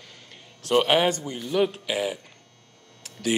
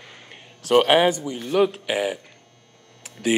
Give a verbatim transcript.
So as we look at